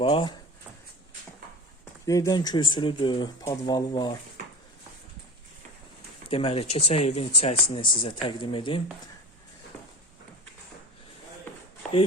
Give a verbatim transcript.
var. Yerdən kürsülüdür, padvalı var. Deməli, keçək evin içərisini sizə təqdim edim.